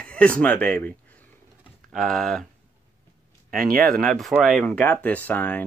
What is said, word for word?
is my baby. Uh, and yeah, the night before I even got this sign,